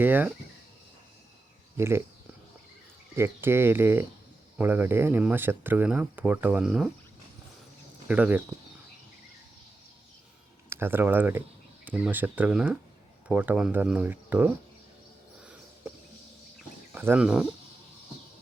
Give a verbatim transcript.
ಎಲೆ ಎಕ್ಕೆ ಎಲೆ ಒಳಗಡೆ ನಿಮ್ಮ ಶತ್ರುವಿನ ಫೋಟೋವನ್ನು ಇಡಬೇಕು. ಅದರ ಒಳಗಡೆ ನಿಮ್ಮ ಶತ್ರುವಿನ ಫೋಟೋವೊಂದನ್ನು ಇಟ್ಟು ಅದನ್ನು